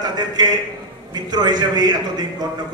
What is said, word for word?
তাদেরকে মিত্র হিসেবেই এতদিন গণ্য